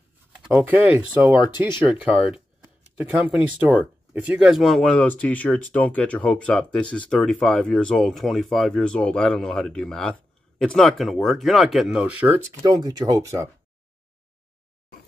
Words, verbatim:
Okay, so our t-shirt card, the company store. If you guys want one of those t-shirts, don't get your hopes up. This is thirty-five years old, twenty-five years old. I don't know how to do math. It's not going to work. You're not getting those shirts. Don't get your hopes up.